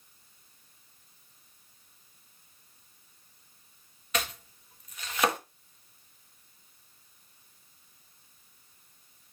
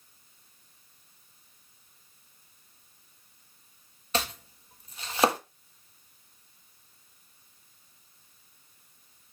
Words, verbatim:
(no speech)